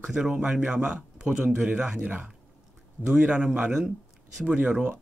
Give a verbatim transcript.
그대로 말미암아 보존되리라 하니라. 누이라는 말은 히브리어로